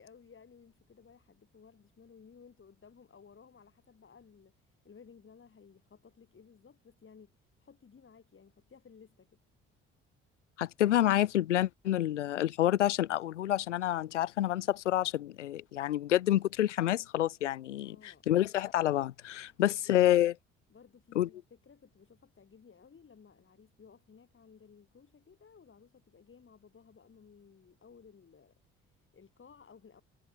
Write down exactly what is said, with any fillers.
قوي يعني، ويمشوا كده بقى يحدفوا ورد شمال ويمين وانتوا قدامهم او وراهم على حسب بقى الويدنج بلانر هيخطط لك ايه بالظبط. بس يعني حطي دي معاكي، يعني حطيها في الليسته كده. هكتبها معايا في البلان الحوار ده عشان اقوله له، عشان انا انت عارفه انا بنسى بسرعه، عشان يعني بجد من كتر الحماس خلاص يعني دماغي ساحت على بعض. بس برضو في فكره كنت بشوفها بتعجبني قوي، لما العريس بيقف هناك عند الكوشه كده والعروسه تبقى جايه مع باباها بقى من اول القاع او من